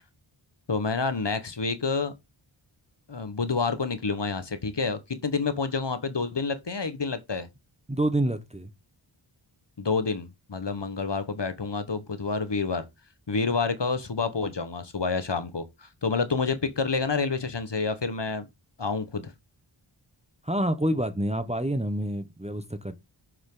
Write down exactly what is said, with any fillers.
तो मैं ना नेक्स्ट वीक बुधवार को निकलूंगा यहाँ से, ठीक है? कितने दिन में पहुंच जाऊंगा वहाँ पे? दो दिन लगते हैं या एक दिन लगता है? दो दिन लगते हैं। दो दिन। मतलब मंगलवार को बैठूंगा तो बुधवार वीरवार, वीरवार का सुबह पहुंच जाऊंगा, सुबह या शाम को। तो मतलब तू मुझे पिक कर लेगा ना रेलवे स्टेशन से, या फिर मैं आऊँ खुद? हाँ हाँ, कोई बात नहीं, आप आइए ना, मैं व्यवस्था कर।